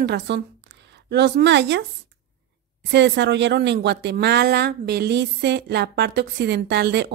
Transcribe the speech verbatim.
razón. Los mayas se desarrollaron en Guatemala, Belice, la parte occidental de